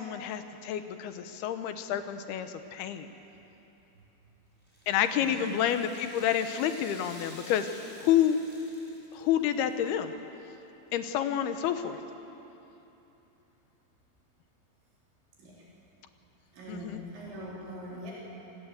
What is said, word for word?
someone has to take because of so much circumstance of pain. And I can't even blame the people that inflicted it on them, because who who did that to them? And so on and so forth.